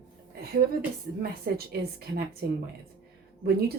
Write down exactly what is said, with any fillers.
Whoever this message is connecting with, when you